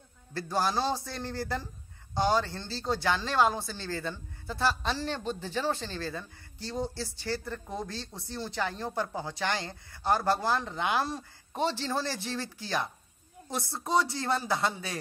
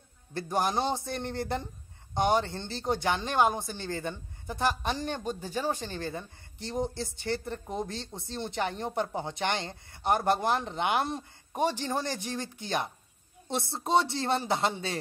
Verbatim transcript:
विद्वानों से निवेदन और हिंदी को जानने वालों से निवेदन तथा अन्य बुद्धजनों से निवेदन कि वो इस क्षेत्र को भी उसी ऊंचाइयों पर पहुंचाएं और भगवान राम को जिन्होंने जीवित किया उसको जीवन दान दें।